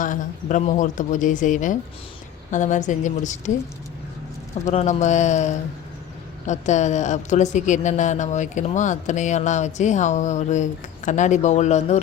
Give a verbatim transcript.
பிரம்மமுகூர்த்த பூஜை செய்வேன். அந்த மாதிரி செஞ்சு முடிச்சுட்டு அப்புறம் நம்ம த துளசிக்கு என்னென்ன நம்ம வைக்கணுமோ அத்தனையெல்லாம் வச்சு ஒரு கண்ணாடி பவுலில் வந்து ஒரு